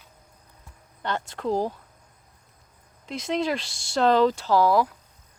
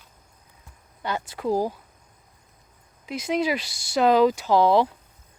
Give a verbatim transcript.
That's cool. These things are so tall.